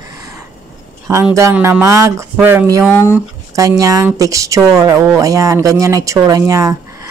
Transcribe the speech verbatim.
hanggang na mag-firm yung kanyang texture. O, ayan, ganyan ang tsura niya.